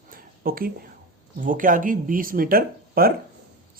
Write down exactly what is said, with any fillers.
okay, वो क्या आ गई बीस मीटर पर